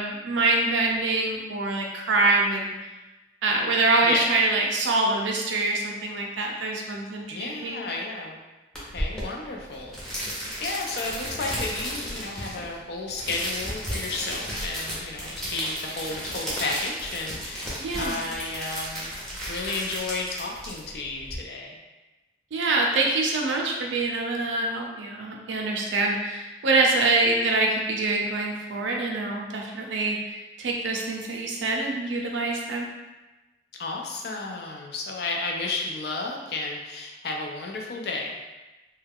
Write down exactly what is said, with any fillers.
mind bending or like crime and uh, where they're always Yeah. trying to like solve a mystery or something like that. Those ones interest me. Yeah, yeah. Okay, wonderful. Yeah, so it looks like that you, you know, have a whole schedule for yourself and, you know, to be the whole total package. And Yeah. I um, really enjoyed talking to you today. Yeah, thank you so much for being able to help me out, help me understand what is I that I could be doing going forward, and I'll definitely take those things that you said and utilize them. Awesome. So I, I wish you luck and have a wonderful day.